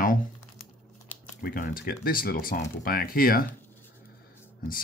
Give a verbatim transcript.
Now we're going to get this little sample bag here